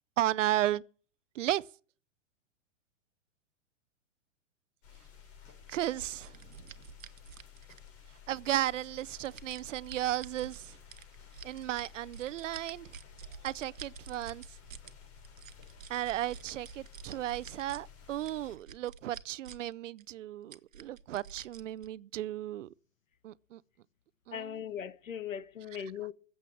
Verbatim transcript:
on our list. Cause I've got a list of names and yours is in my underlined. I check it once and I check it twice. Huh? Ooh, look what you made me do. Look what you made me do. Mm-mm-mm-mm. And what you recommend?